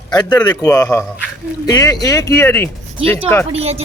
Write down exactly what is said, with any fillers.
ਇੱਧਰ ਦੇਖੋ, ਆਹਾ ਇਹ ਇਹ ਕੀ ਹੈ ਜੀ? ਇਹ ਚੌਂਪੜੀ ਹੈ।